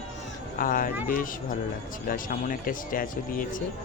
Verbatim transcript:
আর বেশ ভালো লাগছিল। আর সামনে একটা স্ট্যাচু দিয়েছে।